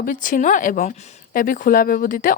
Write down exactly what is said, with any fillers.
অবিচ্ছিন্ন এবং এবি খোলা ব্যবধিতে